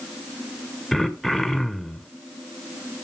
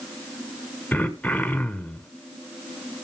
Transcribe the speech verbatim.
(no speech)